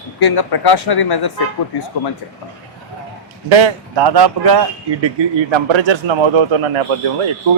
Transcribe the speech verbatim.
ముఖ్యంగా precautionary measures ఎక్కువ తీసుకోమని చెప్తాను. అంటే దాదాపుగా ఈ డిగ్రీ ఈ టెంపరేచర్స్ నమోదవుతున్న నేపథ్యంలో ఎక్కువ